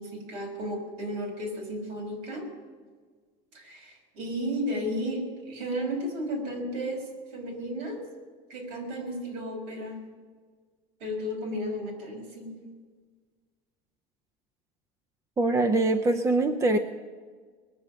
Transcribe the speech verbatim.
música como de una orquesta sinfónica. Y de ahí, generalmente son cantantes femeninas que cantan estilo ópera, pero todo combinado metal, sí. Órale, pues suena interesante.